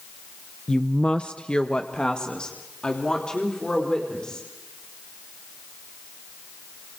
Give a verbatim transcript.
You must hear what passes. I want you for a witness.